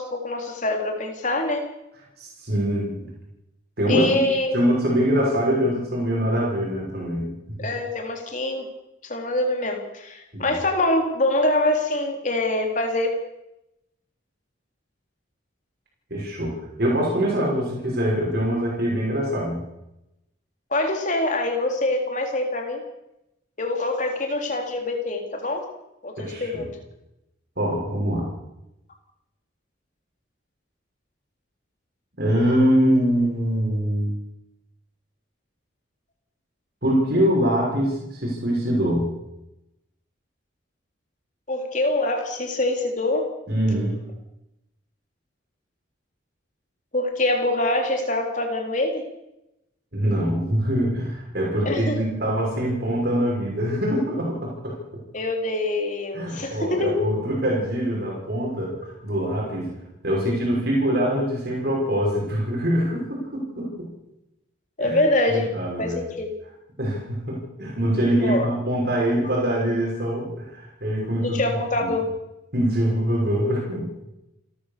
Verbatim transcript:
pouco o nosso cérebro a pensar, né? Sim. Tem umas, tem E umas que são bem engraçadas e tem outras que são meio nada a ver, né, também. é, tem umas que são nada a ver mesmo. Mas tá bom, vamos gravar assim, é, fazer. Fechou. Eu posso começar se você quiser, eu tenho umas aqui bem engraçadas. Pode ser, aí você começa aí pra mim. Eu vou colocar aqui no chat G P T, tá bom? Outras Fechou. perguntas. Ó, vamos lá. Hum... Por que o lápis se suicidou? Por que o lápis se suicidou? Hum. Porque a borracha estava apagando ele? Não. É porque ele estava sem ponta na vida. Meu Deus. O, o trocadilho da ponta do lápis é o sentido figurado de sem propósito. É verdade, ah, faz sentido. Não tinha ninguém para apontar ele para dar a direção. É, não tinha apontador. Não tinha apontador.